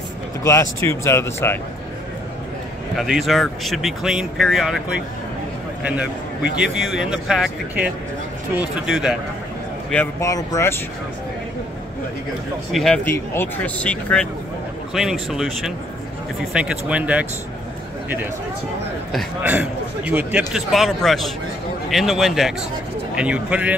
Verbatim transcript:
the glass tubes out of the side. Now these are should be cleaned periodically, and the, we give you in the pack, the kit, tools to do that. We have a bottle brush. We have the Ultra Secret cleaning solution. If you think it's Windex, it is. You would dip this bottle brush in the Windex, and you would put it in